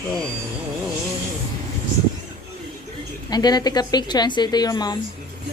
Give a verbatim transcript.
I'm gonna take a picture and say to your mom.